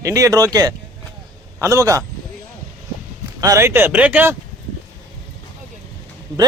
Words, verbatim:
Indicator okay. அந்த பக்கம் ஆ right. Brake